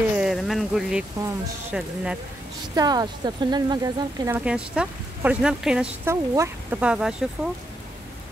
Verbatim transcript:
ما نقول لكمش البنات شتا شتا دخلنا المغازه لقينا ما كاينش شتا، خرجنا لقينا شتا وواحد الضبابه. شوفوا